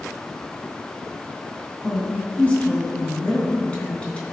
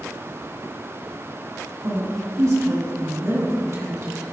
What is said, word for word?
Oh, he's healthy and well, Lieutenant.